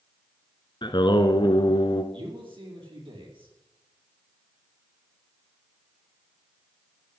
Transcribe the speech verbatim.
Hello.